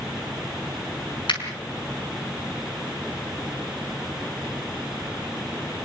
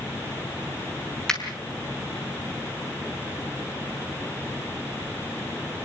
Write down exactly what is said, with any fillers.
(no speech)